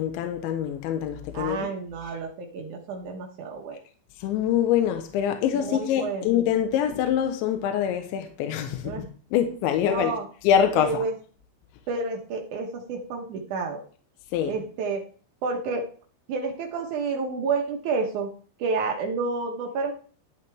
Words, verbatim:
Me encantan, me encantan los tequeños. Ay, no, los tequeños son demasiado buenos. Son muy buenos, pero eso muy sí que buenos. Intenté hacerlos un par de veces, pero me salió no, cualquier cosa. Pero es, pero es que eso sí es complicado. Sí. Este, porque tienes que conseguir un buen queso que no, no